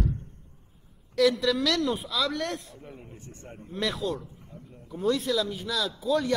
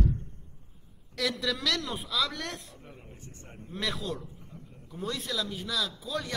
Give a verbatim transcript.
Entre menos hables, mejor. Como dice la Mishnah, Kol